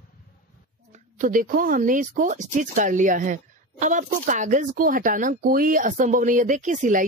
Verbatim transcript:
तो देखो हमने इसको स्टिच कर लिया है। अब आपको कागज को हटाना कोई असंभव नहीं है। देखिए सिलाई